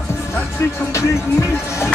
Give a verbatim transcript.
I think I'm big meat.